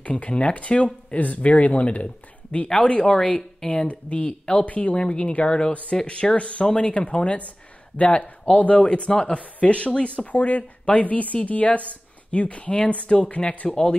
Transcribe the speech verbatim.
can connect to is very limited. The Audi R eight and the L P Lamborghini Gallardo share so many components that although it's not officially supported by V C D S, you can still connect to all